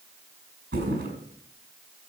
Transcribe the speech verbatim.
(no speech)